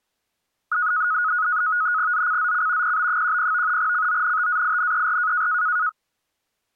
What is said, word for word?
(no speech)